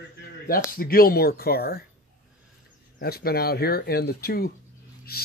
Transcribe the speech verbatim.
That's the Gilmore car. That's been out here, and the two